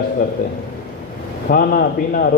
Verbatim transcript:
करते हैं। खाना पीना